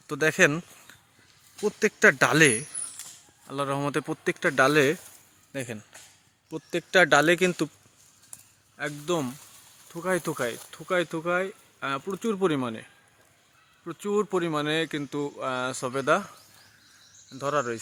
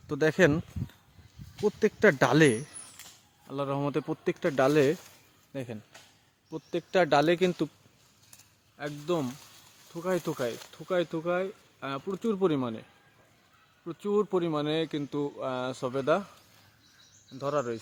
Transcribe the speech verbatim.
তো দেখেন প্রত্যেকটা ডালে, আল্লাহর রহমতে প্রত্যেকটা ডালে দেখেন, প্রত্যেকটা ডালে কিন্তু একদম থোকায় থোকায় থোকায় থোকায় প্রচুর পরিমাণে প্রচুর পরিমাণে কিন্তু সবেদা ধরা রয়েছে।